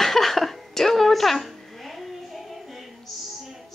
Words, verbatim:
Do it one more time.